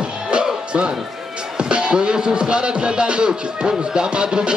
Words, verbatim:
Mano, conheço os caras que é da noite, uns da madrugada.